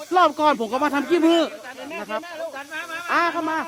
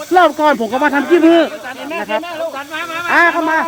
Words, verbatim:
รอบก่อนผมก็มาทำขี้มือนะครับอ่าเข้ามา